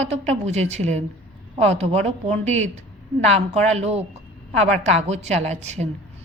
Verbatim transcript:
কতকটা বুঝেছিলেন। অত বড় পণ্ডিত, নাম করা লোক, আবার কাগজ চালাচ্ছেন।